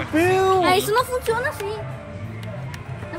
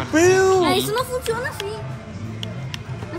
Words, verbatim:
Meu! É, isso não funciona assim.